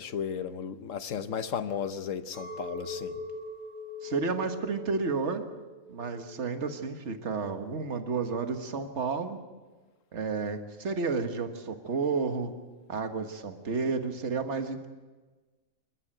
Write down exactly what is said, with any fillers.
cachoeira, assim, as mais famosas aí de São Paulo, assim? Seria mais pro interior, mas ainda assim fica uma, duas horas de São Paulo. É, seria a região de Socorro, Águas de São Pedro, seria mais